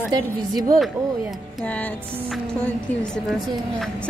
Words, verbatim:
Is that visible? Oh yeah. Yeah, it's mm. totally visible. Yeah.